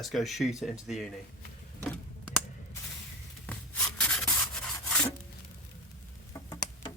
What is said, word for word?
Let's go shoot it into the uni.